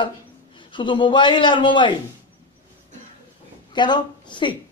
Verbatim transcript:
শুধু মোবাইল আর মোবাইল কেন? সিক